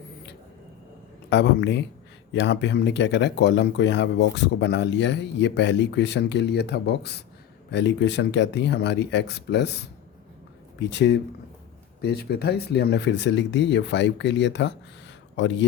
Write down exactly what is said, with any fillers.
अब हमने यहाँ पे हमने क्या करा है, कॉलम को यहाँ पे बॉक्स को बना लिया है। ये पहली इक्वेशन के लिए था बॉक्स। पहली इक्वेशन क्या थी हमारी, x प्लस, पीछे पेज पे था इसलिए हमने फिर से लिख दी, ये फाइव के लिए था। और ये